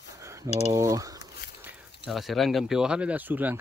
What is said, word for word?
No nakasirang gampi wakala da surang